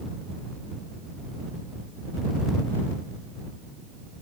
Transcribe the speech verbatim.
(no speech)